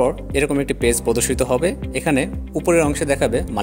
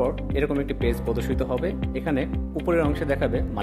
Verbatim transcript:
এরকম একটি পেজ প্রদর্শিত হবে। এখানে উপরের অংশে দেখাবে